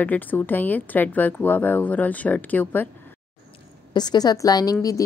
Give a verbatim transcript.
Threaded suit है, ये thread work हुआ हुआ है ओवरऑल शर्ट के ऊपर। इसके साथ लाइनिंग भी दी